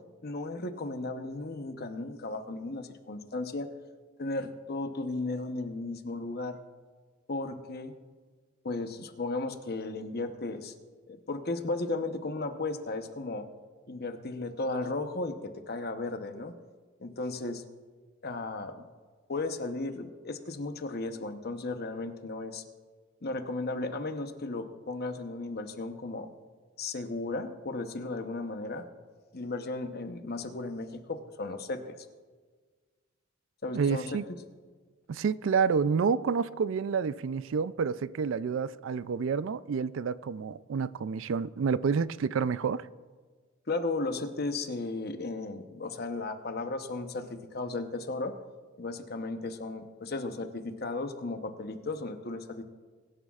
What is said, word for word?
No es recomendable nunca, nunca, bajo ninguna circunstancia, tener todo tu dinero en el mismo lugar, porque, pues, supongamos que le inviertes, porque es básicamente como una apuesta, es como invertirle todo al rojo y que te caiga verde, ¿no? Entonces, uh, puede salir, es que es mucho riesgo, entonces realmente no es, no es recomendable, a menos que lo pongas en una inversión como segura, por decirlo de alguna manera. La inversión en, más segura en México pues, son los CETES. ¿Sabes qué Eh, son los sí, CETES? sí, claro. No conozco bien la definición, pero sé que le ayudas al gobierno y él te da como una comisión. ¿Me lo podrías explicar mejor? Claro, los CETES, eh, eh, o sea, la palabra son certificados del tesoro, y básicamente son, pues esos certificados como papelitos donde tú les